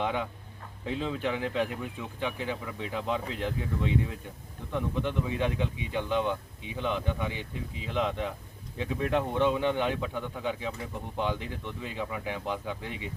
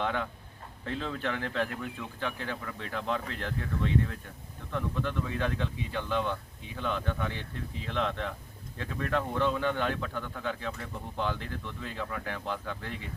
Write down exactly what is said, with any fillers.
ਬਾਹਰ ਆ ਪਹਿਲੋਂ ਵਿਚਾਰੇ ਨੇ ਪੈਸੇ ਕੋਈ ਚੁੱਕ ਚੱਕ ਕੇ ਤੇ ਆਪਣਾ ਬੇਟਾ ਬਾਹਰ ਭੇਜਿਆ ਸੀ ਦੁਬਈ ਦੇ ਵਿੱਚ। ਤੇ ਤੁਹਾਨੂੰ ਪਤਾ ਦੁਬਈ ਦਾ ਅੱਜ ਕੱਲ੍ਹ ਕੀ ਚੱਲਦਾ ਵਾ, ਕੀ ਹਾਲਾਤ ਆ ਸਾਰੇ, ਇੱਥੇ ਵੀ ਕੀ ਹਾਲਾਤ ਆ। ਇੱਕ ਬੇਟਾ ਹੋਰ ਆ ਉਹਨਾਂ ਦੇ ਨਾਲ ਹੀ ਪੱਠਾ ਦੱਥਾ ਕਰਕੇ ਆਪਣੇ ਪਸ਼ੂ ਪਾਲਦੇ ਤੇ ਦੁੱਧ ਵੇਚ ਕੇ ਆਪਣਾ ਟਾਈਮ ਪਾਸ ਕਰਦੇ ਸੀਗੇ।